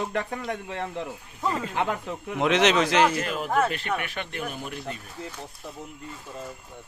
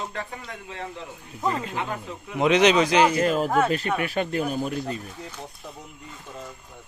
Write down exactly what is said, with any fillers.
doctor না দিন ভাই আন্দরো আবার চোখ মরে যাইবে ওই যে বেশি প্রেসার দিও না মরে যাইবে বস্তাবন্দি করার